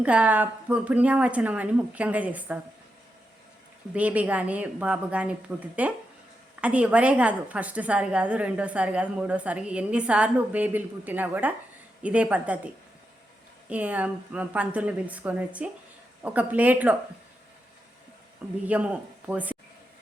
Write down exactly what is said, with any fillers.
ఇంకా పుణ్యవచనం అని ముఖ్యంగా చేస్తారు. బేబీ కానీ బాబు కానీ పుట్టితే అది ఎవరే కాదు, ఫస్ట్ సారి కాదు, రెండోసారి కాదు, మూడోసారి, ఎన్నిసార్లు బేబీలు పుట్టినా కూడా ఇదే పద్ధతి. పంతుల్ని పిలుచుకొని వచ్చి ఒక ప్లేట్లో బియ్యము పోసి